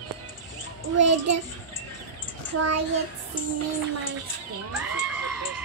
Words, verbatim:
with quiet singing monsters.